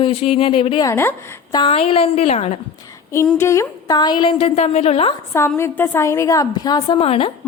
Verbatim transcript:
ചോദിച്ചു കഴിഞ്ഞാൽ എവിടെയാണ്? തായ്ലൻഡിലാണ്. ഇന്ത്യയും തായ്ലൻഡും തമ്മിലുള്ള സംയുക്ത സൈനിക അഭ്യാസമാണ്